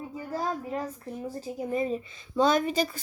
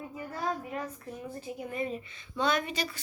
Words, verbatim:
Videoda biraz kırmızı çekemeyebilir. Mavi de